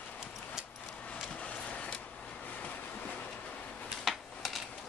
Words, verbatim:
(no speech)